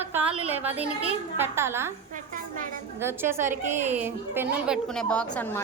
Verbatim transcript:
కాళ్ళు లేవా దీనికి పెట్టాలా? వచ్చేసరికి పెన్నులు పెట్టుకునే బాక్స్ అన్నమాట.